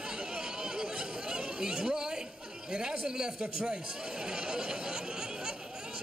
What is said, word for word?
He's right. It hasn't left a trace.